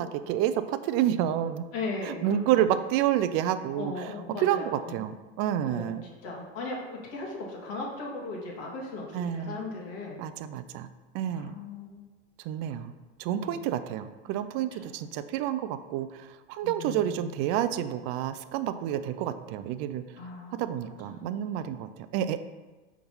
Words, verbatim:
이렇게 애서 퍼뜨리면 예. 문구를 막 띄어올리게 하고 어어 어 필요한 것 맞아요. 같아요. 어 예. 진짜. 만약 어떻게 할 수가 없어요. 강압적으로 이제 막을 수는 없으니까 예. 사람들을. 맞아, 맞아. 예. 아. 좋네요. 좋은 포인트 같아요. 그런 포인트도 진짜 필요한 것 같고 환경 조절이 좀 돼야지 뭐가 습관 바꾸기가 될 것 같아요, 얘기를 아 하다 보니까. 맞아. 맞는 말인 것 같아요. 예예.